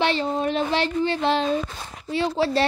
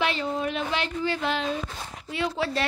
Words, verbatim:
by all the red river. We'll go down.